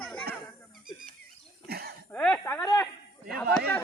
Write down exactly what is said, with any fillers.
ए टाका रे